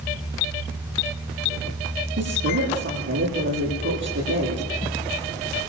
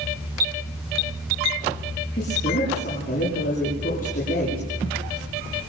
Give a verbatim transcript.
This skirt is available in both the days.